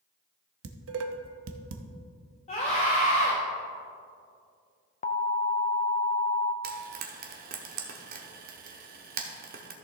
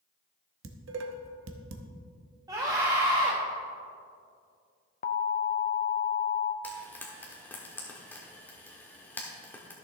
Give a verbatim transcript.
(no speech)